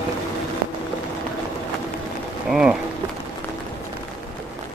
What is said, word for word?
Oh.